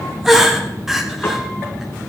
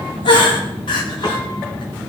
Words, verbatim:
(no speech)